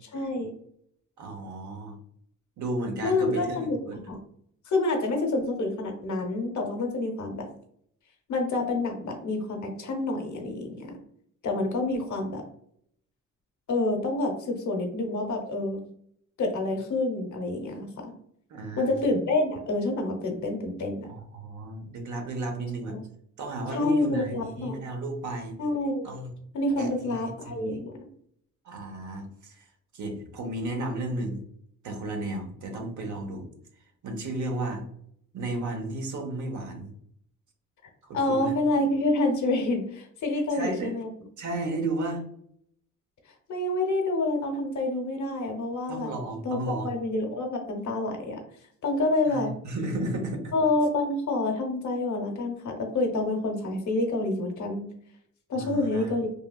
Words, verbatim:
ใช่อ๋อดูเหมือนกันก็ไม่ก็ก็สนุกอะค่ะคือมันอาจจะไม่สนุกสนุกขนาดนั้นแต่ว่ามันจะมีความแบบมันจะเป็นหนังแบบมีความแอคชั่นหน่อยอะไรอย่างเงี้ยแต่มันก็มีความแบบเออต้องแบบสืบสวนนิดนึงว่าแบบเออเกิดอะไรขึ้นอะไรอย่างเงี้ยค่ะอ่มันจะตื่นาเต้นอะเออชอบหนังแบบตื่นเต้นตื่นเต้นอ๋ออะลึกลับลึกลับนิดนึงแบบต้องหาว่าใช่มีคลูกอยู่ไหนวามลึกลับหน่อยไม่เอาลูกไปใช่ต้องมันมีความลึกแกะทีละลับอะไรนิดทีละนิดอย่างเงี้ยอ่าโอเคผมมีแนะนำเรื่องหนึ่งแต่คนละแนวแต่ต้องไปลองดูมันชื่อเรื่องว่าในวันที่ส้มไม่หวานคุณอ๋อคุณไหมเป็นไรคือทันจรินซีรีส์เกาใช่ใช่หลีใช่ไหม ใช่ได้ดูว่าไม่ยังไม่ได้ดูเลยต้องทำใจดูไม่ได้อะเพราะว่าแบบต้องลองโดนสต้องลองปอยมาเยอะว่าแบบน้ำตาไหลอะต้องก็เลยใช่ แบบเออต้องขอทำใจก่อนละกันค่ะแต่ปกติต้องเป็นคนสายซีรีส์เกาหลีเหมือนกันต้องชอบดูซีรีส์เกาหลี